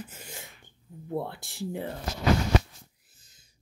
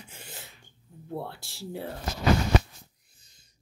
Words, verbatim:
Watch now.